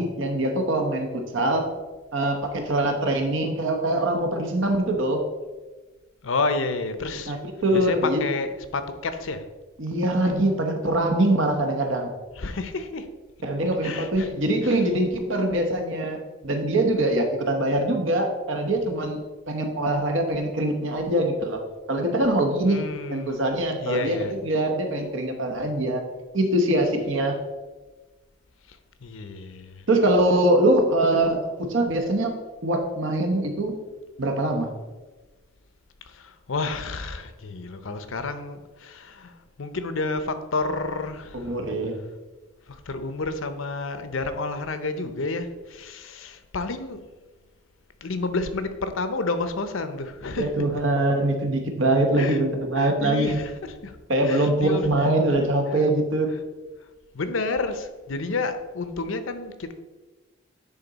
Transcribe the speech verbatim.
yang dia tuh kalau main futsal eh, pakai celana training kayak kayak orang mau pergi senam gitu dong. Oh iya iya. Terus Nah itu biasanya pakai jadi sepatu cats ya? iya lagi pada tuh running malah kadang-kadang. Karena dia nggak punya sepatu. Jadi itu yang jadi kiper biasanya. Dan dia juga ya ikutan bayar juga karena dia cuma pengen olahraga, pengen keringetnya aja gitu loh. Kalau kita kan hobi nih, Hmm. kan misalnya kalau Iya dia iya. enggak, dia pengen keringetan aja. Itu sih asiknya. Iya iya, iya. Terus kalau lu eh, futsal biasanya buat main itu berapa lama? Wah, gila kalau sekarang mungkin udah faktor Umur ya. faktor umur sama jarang olahraga juga ya. Paling lima belas menit pertama udah ngos-ngosan tuh. Ya Tuhan, itu dikit banget lagi, bentar banget lagi. Iya, Kayak belum puas lima main udah capek gitu. bener. Jadinya untungnya kan kita